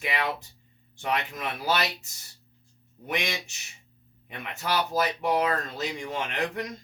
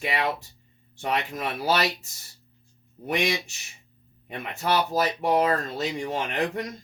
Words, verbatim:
Scout. So I can run lights, winch, and my top light bar and leave me one open.